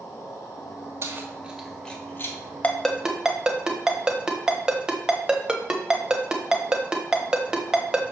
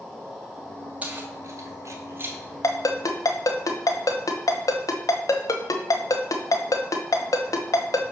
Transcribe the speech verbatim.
(no speech)